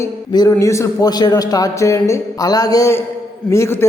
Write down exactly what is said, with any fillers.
మీరు న్యూస్లు పోస్ట్ చేయడం స్టార్ట్ చేయండి. అలాగే మీకు